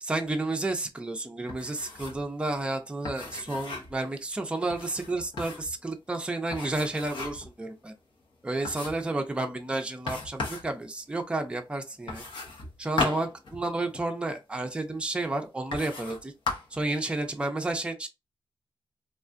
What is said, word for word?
Sen günümüzde sıkılıyorsun. Günümüzde sıkıldığında hayatına son vermek istiyorsun. Sonra arada sıkılırsın. Arada sıkıldıktan sonra yeniden güzel şeyler bulursun diyorum ben. Öyle insanlar hep de bakıyor ben binlerce yıl ne yapacağım diyor ki yok abi yaparsın yani. Şu an zaman kıtlığından dolayı Torun'la ertelediğimiz şey var. Onları yaparız ilk. Sonra yeni şeyler için. Ben mesela şey